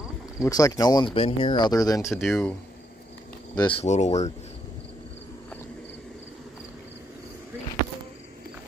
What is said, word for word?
Looks like no one's been here other than to do this little work.